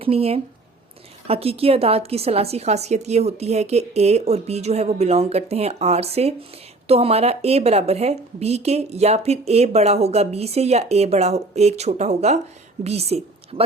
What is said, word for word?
रखनी है। हकीकी अदाद की सलासी खासियत ये होती है कि ए और बी जो है वो बिलोंग करते हैं आर से, तो हमारा ए बराबर है बी के, या फिर ए बड़ा होगा बी से या ए बड़ा हो एक छोटा होगा बी से।